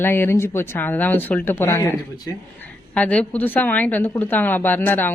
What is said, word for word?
எல்லாம் எரிஞ்சு போச்சு. அதான் வந்து சொல்லிட்டு போறாங்க. அது புதுசா வாங்கிட்டு வந்து கொடுத்தாங்களா பர்னர்.